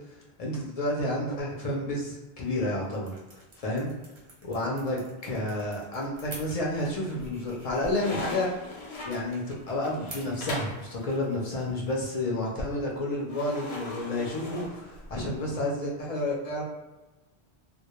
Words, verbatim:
انت دلوقتي عندك فان بيس كبيره يعتبر، فاهم؟ وعندك آه، عندك ناس يعني هتشوف المسلسل، فعلى الاقل اعمل حاجه يعني تبقى بقى بنفسها مستقله بنفسها، مش بس معتمده كل البعد اللي هيشوفه عشان بس عايز يعرف